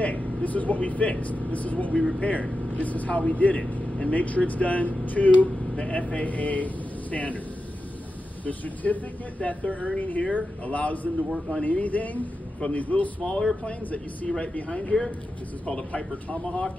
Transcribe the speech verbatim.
This is what we fixed. This is what we repaired. This is how we did it. And make sure it's done to the F A A standard. The certificate that they're earning here allows them to work on anything from these little small airplanes that you see right behind here. This is called a Piper Tomahawk.